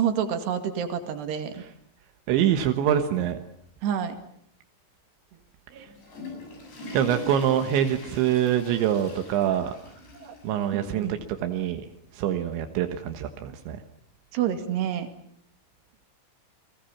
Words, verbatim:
ホとか触っててよかったので、え、いい職場ですね。はい。でも学校の平日授業とか、まあ、あの休みの時とかにそういうのをやってるって感じだったんですね。そうですね。